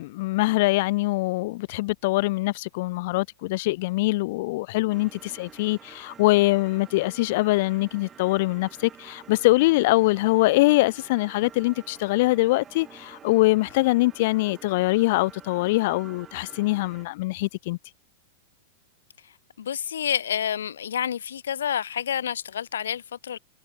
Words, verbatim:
ماهرة يعني وبتحبّي تطوّري من نَفْسِك ومن مهاراتِك وده شيء جميل وحلو إن أنتِ تسعي فيه وما تيأسيش أبدًا إنِّك أنتِ تطوّري من نَفْسِك. بس قولي لي الأول هو إيه هي أساسًا الحاجات اللي أنتِ بتشتغليها دلوقتي ومحتاجة إن أنتِ يعني تغيّريها أو تطوّريها أو تحسّنيها من من ناحيتِك أنتِ؟ بُصّي، آمم، يعني في كذا حاجة أنا اشتغلت عليها الفترة